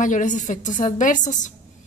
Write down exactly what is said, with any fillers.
mayores efectos adversos.